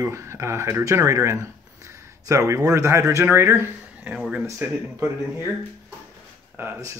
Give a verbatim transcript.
uh, hydro generator in. So we've ordered the hydro generator and we're going to sit it and put it in here. Uh, this is